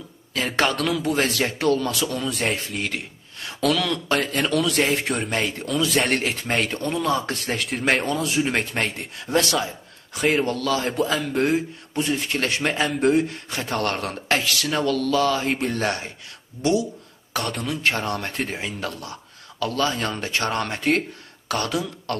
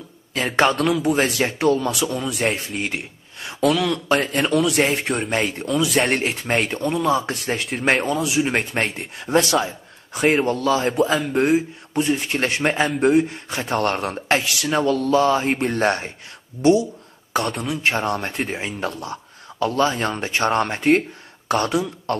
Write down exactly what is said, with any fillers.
yəni qadının bu vəziyyətdə olması onun zəifliyidir. Onun, yəni onu zəif görməkdir, onu zəlil etməkdir, onu naqisləşdirmək, ona zülm etməkdir və s. Xeyr, vallahi, bu ən böyük, bu cür fikirləşmək ən böyük xətalardandır. Əksinə, vallahi, billahi, bu qadının kəramətidir, indəllah. Allah yanında kəraməti qadın